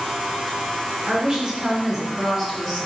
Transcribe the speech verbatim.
Our vision's come as it crawls to us